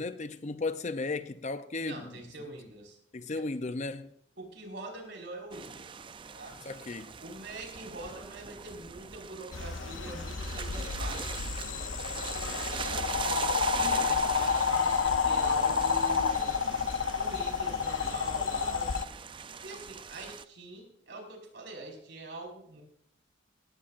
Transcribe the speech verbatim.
né? Tem, tipo, não pode ser Mac e tal, porque... Não, tem que ser Windows. Tem que ser Windows, né? O que roda melhor é o Windows, tá? Saquei. O Mac roda, mas vai ter muita burocracia, muita coisa fácil. E assim, a Steam é o que eu te falei, a Steam é algo